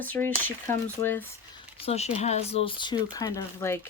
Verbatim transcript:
accessories she comes with. So she has those two kind of like